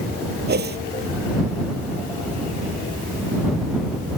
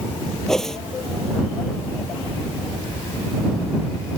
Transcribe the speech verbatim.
(no speech)